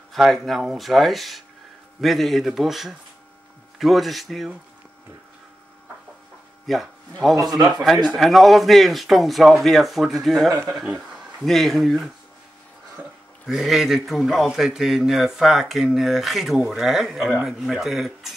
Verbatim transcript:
ga ik naar ons huis, midden in de bossen, door de sneeuw. Ja, half uur. En, en half negen stond ze alweer voor de deur. Negen uur. We reden toen altijd in, uh, vaak in uh, Giethoorn, hè? Oh ja, met, met ja. uh,